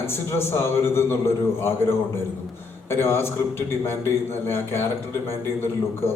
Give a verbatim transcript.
Fancy dress ആവരുത് എന്നുള്ളൊരു ആഗ്രഹം ഉണ്ടായിരുന്നു. കാര്യം ആ സ്ക്രിപ്റ്റ് ഡിമാൻഡ് ചെയ്യുന്ന, അല്ലെങ്കിൽ ആ ക്യാരക്ടർ ഡിമാൻഡ് ചെയ്യുന്ന ഒരു ലുക്ക്